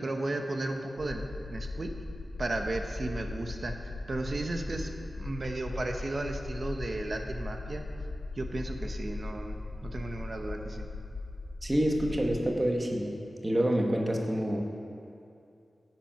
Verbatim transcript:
pero voy a poner un poco de Nesquik para ver si me gusta. Pero si dices que es medio parecido al estilo de Latin Mafia, yo pienso que sí, no, no tengo ninguna duda que sí. Sí, escúchalo, está padrísimo. Y luego me cuentas cómo,